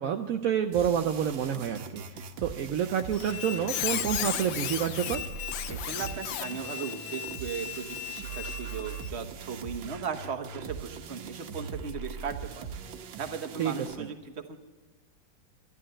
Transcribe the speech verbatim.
প্রভাব দুটোই বড় বাধা বলে মনে হয় আর কি। তো এগুলো কাটিয়ে ওঠার জন্য কোন পন্থা আসলে বেশি কার্যকর? এখানে আপনার স্থানীয়ভাবে উদ্বেগ প্রযুক্তি শিক্ষার সুযোগ, যথ বিনিয়োগ আর সহজ ভাষায় প্রশিক্ষণ, এসব পন্থা কিন্তু বেশ কার্যকর। ধাপে ধাপে মানুষ প্রযুক্তি যখন